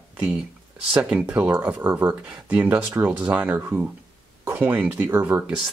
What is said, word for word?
the second pillar of Urwerk, the industrial designer who coined the Urwerk